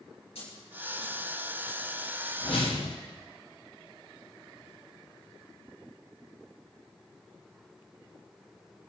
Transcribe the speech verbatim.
(no speech)